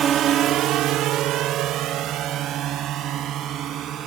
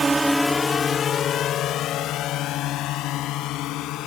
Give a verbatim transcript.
(no speech)